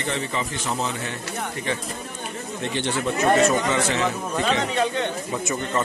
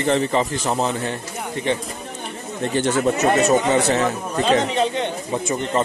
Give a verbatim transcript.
का भी काफ़ी सामान है, ठीक है। देखिए जैसे बच्चों के शॉर्पनर्स हैं, ठीक है, बच्चों के